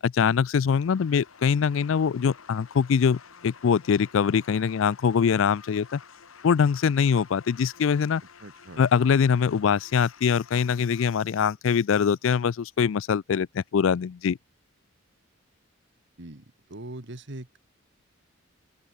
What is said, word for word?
अचानक से सोएँगे ना तो मे कहीं न कहीं ना वो जो आँखों की जो एक वो होती है रिकवरी कहीं न कहीं आँखों को भी आराम चाहिए होता है, वो ढंग से नहीं हो पाती जिसकी वजह से ना अच्छा, अच्छा। अ, अगले दिन हमें उबासियाँ आती है और कहीं न कहीं देखिए हमारी आँखें भी दर्द होती हैं और बस उसको ही मसलते रहते हैं पूरा दिन। जी। जी, तो जैसे एक